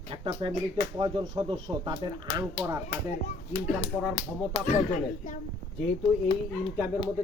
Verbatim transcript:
একটা ফ্যামিলিতে কয়জন সদস্য, তাদের আর্ন করার, তাদের ইনকাম করার ক্ষমতা কয়জনের, যেহেতু এই ইনকামের মধ্যে